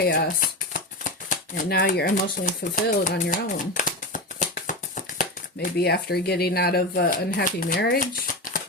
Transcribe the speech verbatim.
chaos. And now you're emotionally fulfilled on your own. Maybe after getting out of an unhappy marriage,